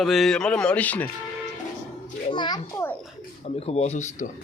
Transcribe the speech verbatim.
আমারও মারিস না, আমি খুব অসুস্থ।